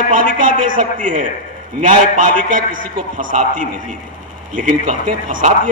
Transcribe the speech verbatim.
न्यायपालिका दे सकती है। न्यायपालिका किसी को फंसाती नहीं है, लेकिन कहते हैं फंसा दिया